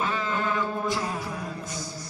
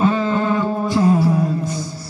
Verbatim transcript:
Uh,